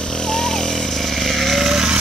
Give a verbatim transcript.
(no speech)